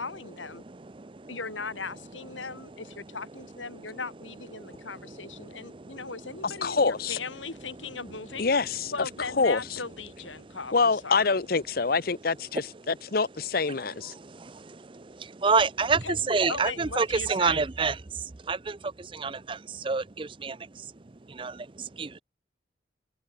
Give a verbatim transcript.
calling them. You're not asking them if you're talking to them. You're not leading in the conversation. And, you know, was anybody in your family thinking of moving? Yes, well, of then course. That's a legion call. Well, I don't think so. I think that's just, that's not the same as. Well, I, I have to say, well, I've been focusing on events. I've been focusing on events, so it gives me an, ex, you know, an excuse.